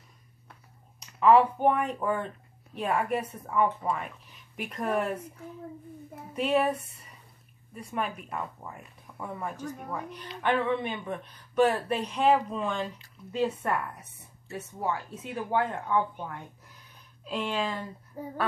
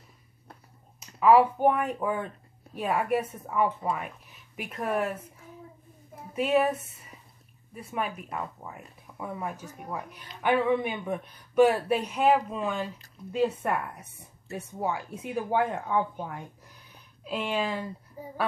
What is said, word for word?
off-white, or yeah, I guess it's off-white, because this this might be off-white, or it might just be white. I don't remember, but they have one this size, this white. It's either white or off-white, and um,